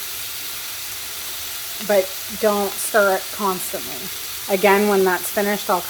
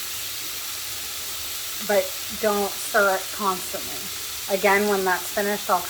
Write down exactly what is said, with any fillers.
but don't stir it constantly. Again, when that's finished, I'll